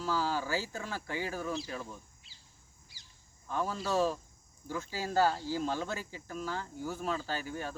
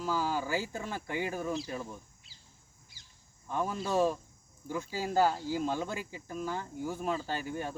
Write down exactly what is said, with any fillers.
ನಮ್ಮ ರೈತರನ್ನ ಕೈ ಹಿಡಿದ್ರು ಅಂತ ಹೇಳ್ಬೋದು. ಆ ಒಂದು ದೃಷ್ಟಿಯಿಂದ ಈ ಮಲ್ಬರಿ ಕಿಟ್ಟನ್ನು ಯೂಸ್ ಮಾಡ್ತಾ ಇದ್ದೀವಿ. ಅದು